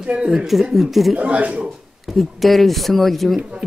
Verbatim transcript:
이때를 이때를 이때를 숨어 좀